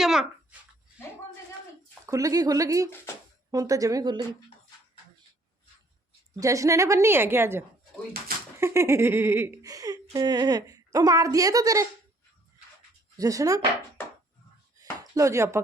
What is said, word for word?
ਜਮਾ ਨਹੀਂ ਖੁੱਲ ਗਈ ਖੁੱਲ ਗਈ ਖੁੱਲ ਗਈ ਹੁਣ ਤਾਂ ਜਮੀ ਖੁੱਲ ਗਈ। ਜਸ਼ਨ ਨੇ ਬੰਨੀ ਹੈ ਕਿ ਅੱਜ ਉਹ ਮਾਰ ਦਿਏ ਤਾਂ ਤੇਰੇ ਜਸ਼ਨ। ਲੋ ਜੀ ਆਪਾਂ